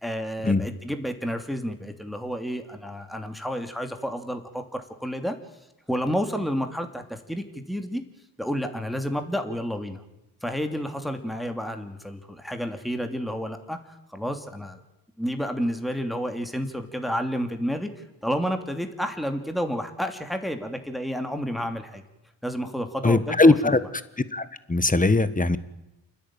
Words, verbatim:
آآ إمم. بقت تجيب بقت تنرفزني، بقت اللي هو إيه، أنا أنا مش عاوز مش عايز أف أفضل أفكّر في كل ده، ولمّا أوصل للمرحلة بتاعة التفكير الكتير دي، باقول لأ، أنا لازم أبدأ ويالّا بينا. فهي دي اللي حصلت معايا بقى ال في الحاجة الأخيرة دي، اللي هو لأ، خلاص أنا دي بقى بالنسبة لي اللي هو إيه sensor كده علّم في دماغي، طالما أنا ابتديت أحلم كده وما باحققش حاجة، يبقى ده كده إيه، أنا عمري ما هاعمل حاجة، لازم آخُد الخطوة طيب بجد هل وأشوف بقى بقى. تثبيت عن المثالية؟ يعني